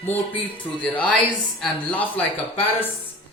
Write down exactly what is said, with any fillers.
more peep through their eyes and laugh like a parrot